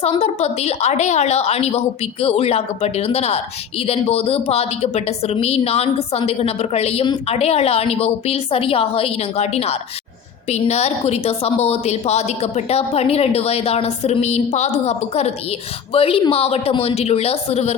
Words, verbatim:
சந்தர்ப்பத்தில் அடையாள அணிவகுப்பிற்கு உள்ளாக்கப்பட்டிருந்தனர். இதன்போது பாதிக்கப்பட்ட சிறுமி நான்கு சந்தேக நபர்களையும் அடையாள அணிவகுப்பில் சரியாக இனங்காட்டினார். பின்னர் குறித்த சம்பவத்தில் பாதிக்கப்பட்ட பன்னிரண்டு வயதான சிறுமியின் பாதுகாப்பு கருதி வெளி மாவட்டம் ஒன்றில் உள்ள சிறுவர்